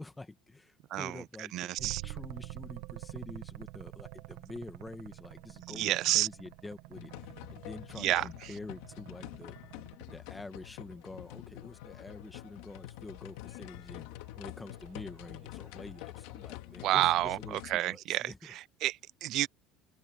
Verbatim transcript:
like put Oh up like the goodness. extreme shooting percentage with the like the mid range, like just go Yes. crazy in depth with it, and then try to Yeah. compare it to like the the average shooting guard. Okay, what's the average shooting guard's field goal percentage in, when it comes to mid ranges or layups? I'm like, man, this this Wow. a little too Okay. much. Yeah. It, you